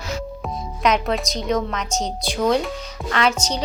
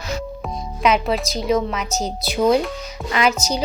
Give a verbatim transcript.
তারপর ছিল মাছের ঝোল আর ছিল